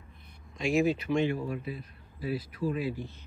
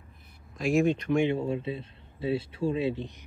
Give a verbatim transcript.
I give you tomato over there. There is two ready.